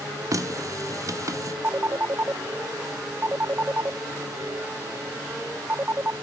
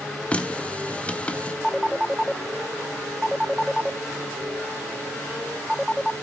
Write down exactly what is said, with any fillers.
(no speech)